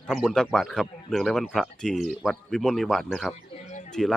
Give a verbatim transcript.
ทำบุญตักบาตรครับเนื่องในวันพระที่วัดวิมลนิวาสนะครับที่